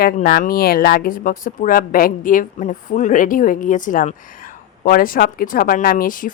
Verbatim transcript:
Bag নামিয়ে luggage বক্সে পুরো ব্যাগ দিয়ে মানে ফুল রেডি হয়ে গিয়েছিলাম। পরে সব কিছু আবার নামিয়ে